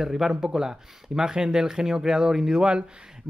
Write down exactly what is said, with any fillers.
derribar un poco la imagen del genio creador individual,